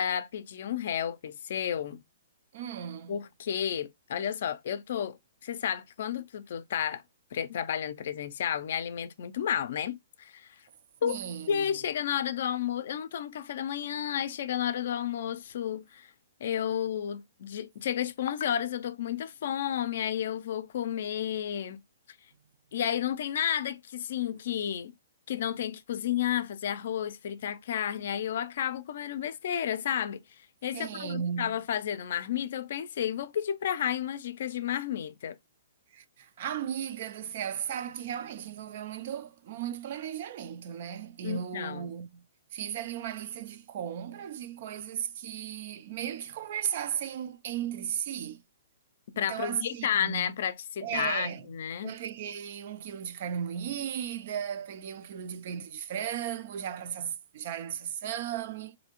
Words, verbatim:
a pedir um help seu, Hum, porque, olha só, eu tô. Você sabe que quando tu, tu tá pre- trabalhando presencial, eu me alimento muito mal, né? Porque sim. chega na hora do almoço, eu não tomo café da manhã, aí chega na hora do almoço, eu. de- Chega tipo onze horas, eu tô com muita fome, aí eu vou comer. E aí não tem nada que, sim, que, que não tem que cozinhar, fazer arroz, fritar carne. Aí eu acabo comendo besteira, sabe? E aí você falou que Sim. tava fazendo marmita, eu pensei, vou pedir pra Rai umas dicas de marmita. Amiga do céu, você sabe que realmente envolveu muito, muito planejamento, né? Então, Eu fiz ali uma lista de compra de coisas que meio que conversassem entre si. pra Então, aproveitar, assim, né? Praticidade, né? eu peguei um quilo de carne moída, peguei um quilo de peito de frango, já para já em sassami.